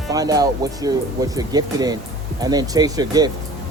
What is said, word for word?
find out what you're what you're gifted in, and then chase your gift.